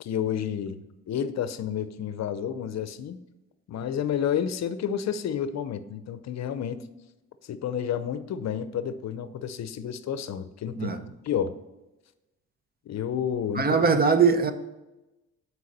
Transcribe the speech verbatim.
que hoje ele está sendo meio que um invasor, vamos dizer assim, mas é melhor ele ser do que você ser em outro momento, né? Então tem que realmente se planejar muito bem para depois não acontecer esse tipo de situação, porque não tem É. pior. Eu, Mas, na verdade, é